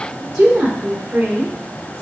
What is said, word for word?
Do not be afraid.